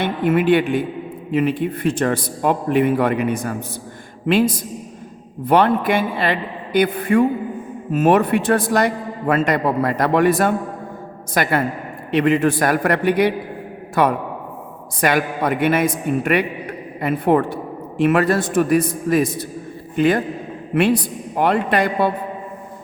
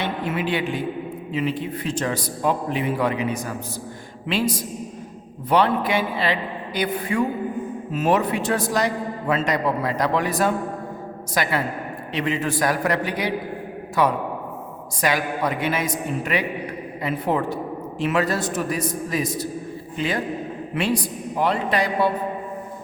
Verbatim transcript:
immediately unique features of living organisms. Means one can add a few more features like one type of metabolism, second ability to self-replicate, third self-organize, interact, and fourth emergence to this list. Clear? Means all type of